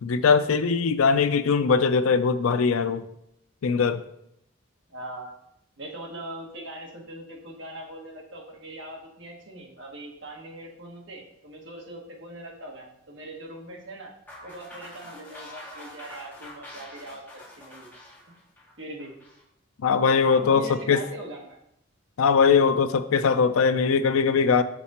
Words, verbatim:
Guitar से भी गाने की ट्यून बजा देता है, बहुत भारी यार वो सिंगर। हाँ, मैं तो मतलब उसके गाने सुनते सुनते खुद गाना बोलने लगता हूँ, पर मेरी आवाज उतनी अच्छी नहीं। अभी कान में हेडफोन होते तो मैं जोर से उससे बोलने लगता हूँ गाना, तो मेरे जो रूममेट्स है ना, वो बहुत परेशान हो जाते हैं, बस रुक जा यार, तू मत गा, तेरी आवाज तो अच्छी नहीं है। फिर भी हाँ भाई वो तो तुम ये सबके। सिखाते हो गाना? हाँ भाई वो तो सबके साथ होता है, मैं भी कभी कभी गा